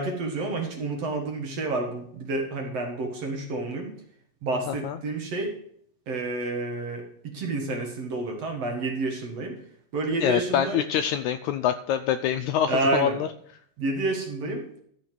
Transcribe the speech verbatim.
hareket özlüyorum ama hiç unutamadığım bir şey var. Bu bir de hani ben doksan üç doğumluyum. Bahsettiğim şey e, iki bin senesinde oluyor, tamam mı? Ben yedi yaşındayım. Böyle yedi Evet yaşında ben üç yaşındayım. Kundak'ta bebeğim daha o yani zamanlar. yedi yaşındayım.